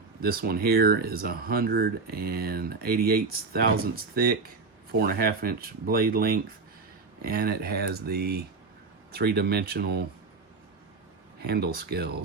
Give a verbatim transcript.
This one here is one hundred eighty-eight thousandths thick, four and a half inch blade length, and it has the three-dimensional handle scales.